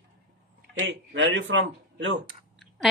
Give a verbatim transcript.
Hey, where are you from? Hello.